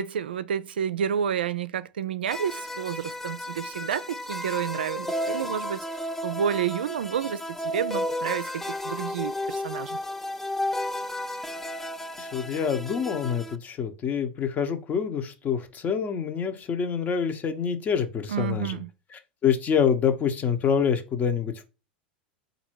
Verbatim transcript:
Эти вот эти герои, они как-то менялись с возрастом? Тебе всегда такие герои нравились? Или, может быть, в более юном возрасте тебе могут нравиться какие-то другие персонажи? Вот я думал на этот счет и прихожу к выводу, что в целом мне всё время нравились одни и те же персонажи. Мгм. То есть я вот, допустим, отправляюсь куда-нибудь в